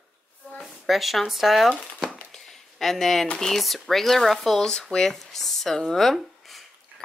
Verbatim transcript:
restaurant style. And then these regular ruffles with some